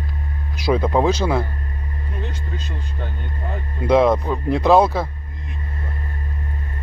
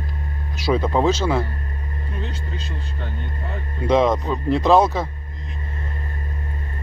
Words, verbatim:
Что это, повышенное? Ну, видишь, три щелчка, нейтралка. Да, нейтралка.